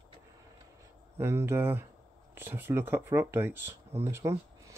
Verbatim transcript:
and uh, just have to look up for updates on this one.